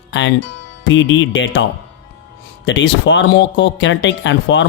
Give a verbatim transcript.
and P D data, that is pharmacokinetic and pharm